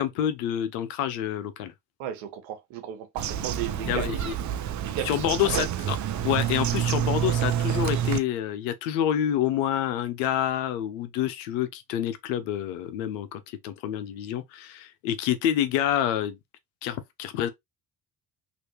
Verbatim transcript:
Un peu de d'ancrage, heu, local. Ouais, je comprends, je comprends parfaitement des des Et gars av et des et gars sur qui Bordeaux ça ouais et en plus sur Bordeaux ça a toujours été, heu, il y a toujours eu au moins un gars ou deux si tu veux qui tenaient le club, heu, même en quand il était en première division et qui étaient des gars, heu, qui rep qui repré